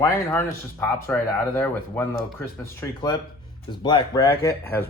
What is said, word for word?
Wiring harness just pops right out of there with one little Christmas tree clip. This black bracket has